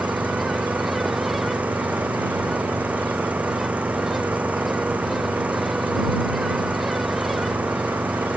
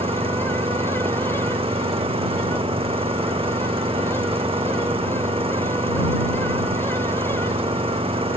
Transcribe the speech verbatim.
(no speech)